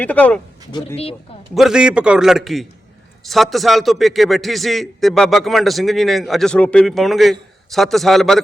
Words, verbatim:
ਗੁਰਦੀਪ ਕੌਰ ਗੁਰਦੀਪ ਕੌਰ ਗੁਰਦੀਪ ਕੌਰ ਲੜਕੀ ਸੱਤ ਸਾਲ ਤੋਂ ਪੇਕੇ ਬੈਠੀ ਸੀ ਤੇ ਬਾਬਾ ਘਮੰਡ ਸਿੰਘ ਜੀ ਨੇ ਅੱਜ ਸਰੋਪੇ ਵੀ ਪਾਉਣਗੇ ਸੱਤ ਸਾਲ ਬਾਅਦ